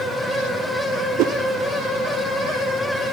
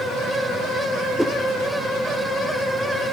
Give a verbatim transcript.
(no speech)